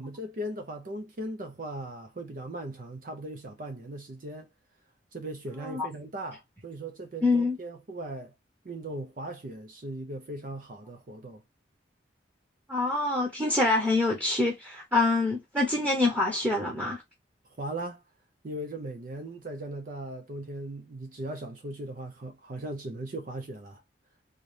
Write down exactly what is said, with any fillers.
我们这边的话，冬天的话会比较漫长，差不多有小半年的时间。这边雪量也非常大，所以说这边冬嗯，天户外运动滑雪是一个非常好的活动。哦，听起来很有趣。嗯，那今年你滑雪了吗？滑了，因为这每年在加拿大冬天，你只要想出去的话，好好像只能去滑雪了。